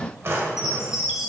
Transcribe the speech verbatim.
(no speech)